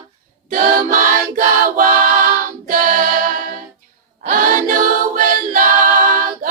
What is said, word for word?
teman kawan, anuwe